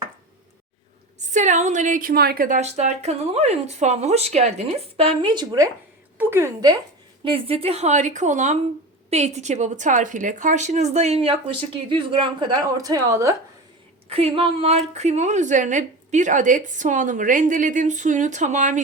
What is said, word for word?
Selamünaleyküm arkadaşlar. Kanalıma ve mutfağıma hoş geldiniz. Ben Mecbure. Bugün de lezzeti harika olan beyti kebabı tarifiyle karşınızdayım. Yaklaşık yedi yüz gram kadar orta yağlı kıymam var. Kıymamın üzerine bir adet soğanımı rendeledim. Suyunu tamamıyla